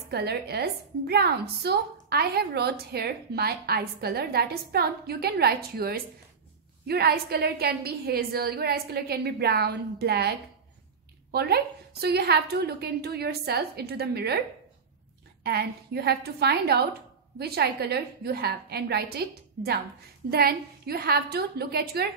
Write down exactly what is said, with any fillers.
color is brown. So I have wrote here my eyes color, that is brown. You can write yours. Your eyes color can be hazel, your eyes color can be brown, black. Alright, so you have to look into yourself, into the mirror, and you have to find out which eye color you have and write it down. Then you have to look at your